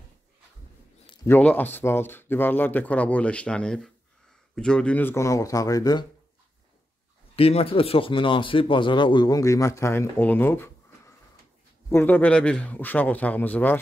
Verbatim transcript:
Yolu asfalt, divarlar dekorabo ilə işlənib. Bu gördüyünüz qonaq otağı idi. Qiyməti də çox münasib, bazara uyğun qiymət təyin olunub. Burada belə bir uşaq otağımız var.